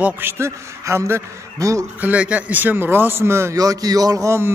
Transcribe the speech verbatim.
boqishdi hamda bu qilayotgan ishim rostmi yoki yolg'onmi